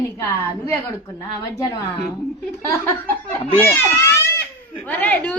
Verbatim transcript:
నువ్వే కొడుకున్నా మధ్యాహ్నం